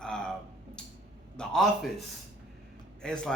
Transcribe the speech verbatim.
uh, The Office. It's like